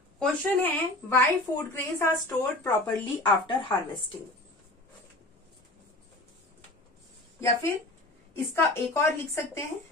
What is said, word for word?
question है why food grains are stored properly after harvesting, या फिर इसका एक और लिख सकते हैं